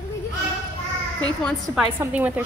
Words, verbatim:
Faith wants to buy something with her